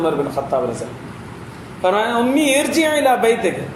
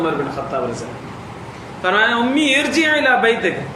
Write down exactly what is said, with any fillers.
Umar bin Khattab रज़ियल्लाहु अन्हु फरमाया उम्मी इरजी इला बैतिक,